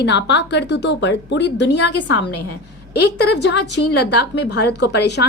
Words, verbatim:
नापाक करतूतों पर पूरी दुनिया के सामने है। एक तरफ जहां चीन लद्दाख में भारत को परेशान